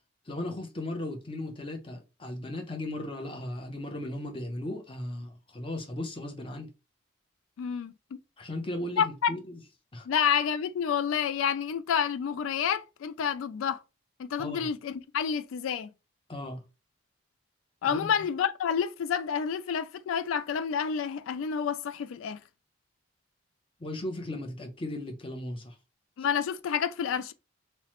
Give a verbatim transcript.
لو انا خفت مره واتنين وتلاته على البنات، هاجي مره لا، هاجي مره من اللي هم بيعملوه آه خلاص هبص غصب عني. امم. عشان كده بقول لك الكويز. لا عجبتني والله، يعني انت المغريات انت ضدها، انت ضد اه. الانتماء الالتزام. اه. عموما انا برضه هنلف صدق، هنلف لفتنا هيطلع كلامنا اهل اهلنا هو الصح في الاخر. واشوفك لما تتاكدي ان الكلام هو صح. ما انا شفت حاجات في القرش.